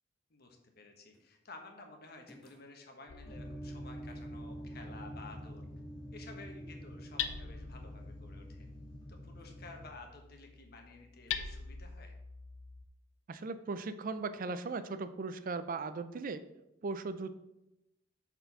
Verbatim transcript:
বুঝতে পেরেছি। তো আমার না মনে হয় যে পরিবারের সবাই মিলে এরকম সময় কাটানো, খেলা বা আদর এসবে কিন্তু সম্পর্কটা বেশ ভালোভাবে গড়ে ওঠে। তো পুরস্কার বা আদর দিলে কি মানিয়ে নিতে এদের সুবিধা হয়? আসলে প্রশিক্ষণ বা খেলার সময় ছোট পুরস্কার বা আদর দিলে কৌশল দ্রুত